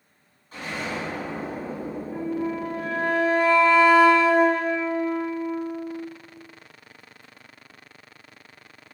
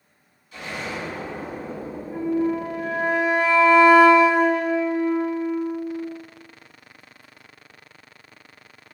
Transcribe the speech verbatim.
(no speech)